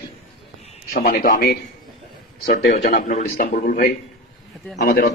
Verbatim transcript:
সম্মানিত আমির শ্রদ্ধেয় জনাব নুরুল ইসলাম বুলবুল ভাই, আমাদের